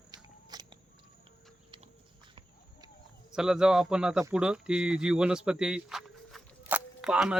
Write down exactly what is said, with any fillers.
चला जाऊ आपण आता पुढं ती जी वनस्पती पान